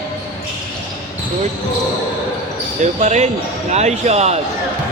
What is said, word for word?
Good. Save pa rin. Nice shot.